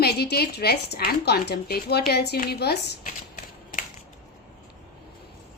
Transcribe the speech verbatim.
meditate, rest and contemplate. What else, universe?